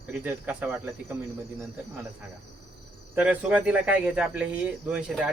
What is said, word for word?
Result कसा वाटला ती कमेंटमध्ये नंतर मला सांगा. तर सुरुवातीला काय घ्यायचं आपल्या ही दोनशे ते